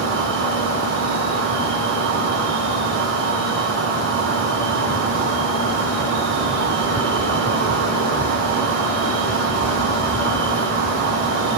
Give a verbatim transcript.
(no speech)